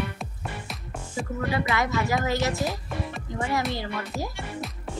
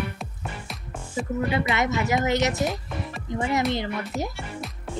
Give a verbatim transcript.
তো কুমড়োটা প্রায় ভাজা হয়ে গেছে। এবারে আমি এর মধ্যে